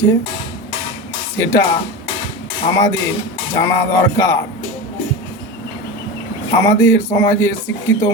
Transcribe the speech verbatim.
সেটা আমাদের জানা দরকার। আমাদের সমাজের শিক্ষিত